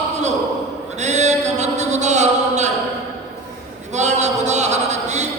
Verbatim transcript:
అనేక మంది ఉదాహరణలు ఉన్నాయి. ఇవాళ ఉదాహరణకి